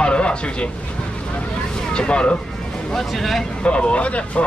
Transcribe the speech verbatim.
八楼啊，收钱，一百楼。我一个。好啊无啊。好。